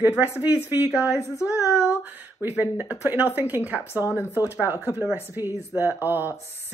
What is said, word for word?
good recipes for you guys as well. We've been putting our thinking caps on and thought about a couple of recipes that are